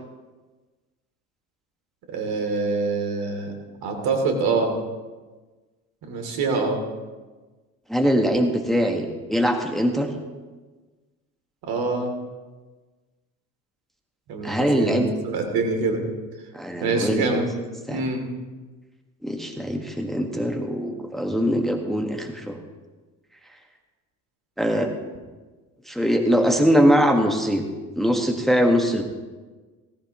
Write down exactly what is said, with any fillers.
آه، اعتقد اه مشيها اه. هل اللعيب بتاعي بيلعب في الانتر؟ اه كمان هل انت انت اللعيب سبقتني كده. انا ماشي بقول لك كمل. استنى. امم مش لعيب في الانتر واظن جاب جون اخر شهر. أه في لو قسمنا الملعب نصين، نص دفاعي ونص